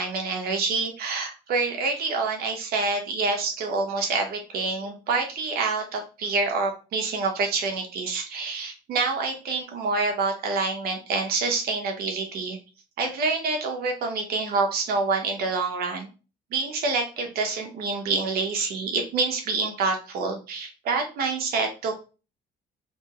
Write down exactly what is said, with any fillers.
time and energy. Where early on I said yes to almost everything, partly out of fear of missing opportunities. Now I think more about alignment and sustainability. I've learned that overcommitting helps no one in the long run. Being selective doesn't mean being lazy, it means being thoughtful. That mindset took